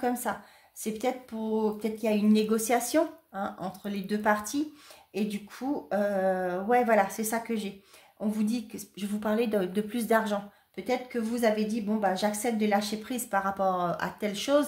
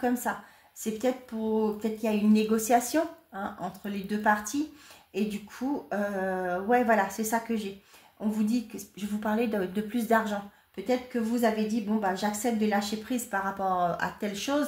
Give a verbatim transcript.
comme ça. C'est peut-être pour, peut-être qu'il y a une négociation hein, entre les deux parties. Et du coup, euh, ouais, voilà, c'est ça que j'ai. On vous dit que je vous parlais de, de plus d'argent. Peut-être que vous avez dit, bon, bah, j'accepte de lâcher prise par rapport à telle chose.